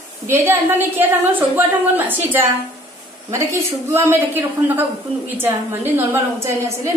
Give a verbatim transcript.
Dia anda ni kira tangan subuh tangan masih jah. Mereka subuh mereka rokok nak ukun uija. Mandi normal orang ni asal